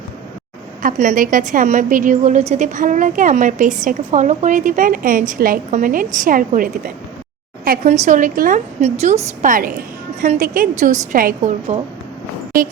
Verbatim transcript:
আপনাদের কাছে আমার ভিডিওগুলো যদি ভালো লাগে আমার পেজটাকে ফলো করে দিবেন and like comment and share করে দিবেন। এখন চলে গেলাম জুস পারে, এখান থেকে জুস ট্রাই করব।